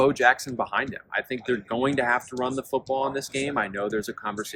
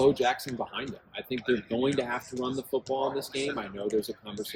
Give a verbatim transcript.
Bo Jackson behind him. I think they're going to have to run the football in this game. I know there's a conversation